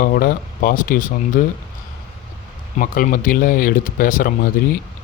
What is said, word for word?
யோகாவோட positives வந்து மக்கள் மத்தியில் எடுத்து பேசுகிற மாதிரி